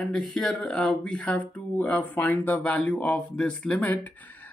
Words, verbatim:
And here uh, we have to uh, find the value of this limit.